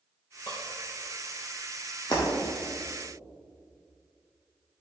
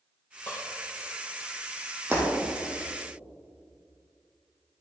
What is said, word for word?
(no speech)